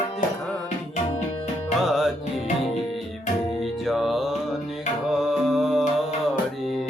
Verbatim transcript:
देखनी আজি বিজন ঘরে।